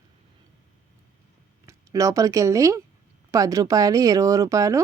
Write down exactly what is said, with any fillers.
లోపలికి వెళ్ళి పది రూపాయలు ఇరవై రూపాయలు